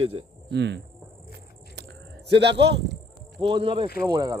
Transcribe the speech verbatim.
হুম সে দেখো পৌঁছ না বেশ মরে গেল